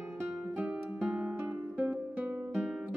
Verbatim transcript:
(no speech)